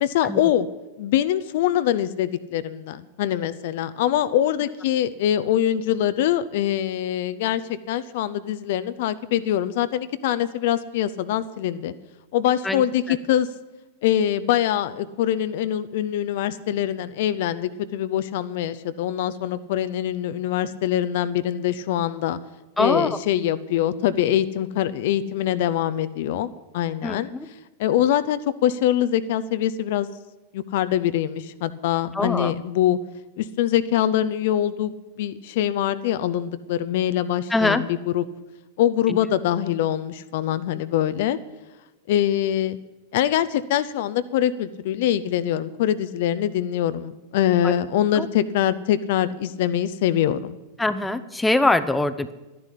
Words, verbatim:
Mesela o, benim sonradan izlediklerimden, hani, mesela ama oradaki, eee, oyuncuları, eee, gerçekten şu anda dizilerini takip ediyorum. Zaten iki tanesi biraz piyasadan silindi. O Hangisi? başroldeki kız, eee, bayağı, eee, Kore'nin en ün ünlü üniversitelerinden evlendi, kötü bir boşanma yaşadı. Ondan sonra Kore'nin en ünlü üniversitelerinden birinde şu anda, eee, A! şey yapıyor, tabii eğitim kar eğitimine devam ediyor. Hı Aynen. hı. Eee, o zaten çok başarılı, zekâ seviyesi biraz yukarıda biriymiş. Hatta, A! hani, bu üstün zekâlıların üye olduğu bir şey vardı ya, alındıkları, M ile He he. başlayan bir grup. O gruba da Bilmiyorum. dâhil olmuş falan, hani, böyle. Eee, yani, gerçekten şu anda Kore kültürüyle ilgileniyorum. Kore dizilerini dinliyorum. Eee, onları Başka? tekrar tekrar izlemeyi seviyorum. He he. Şey vardı orada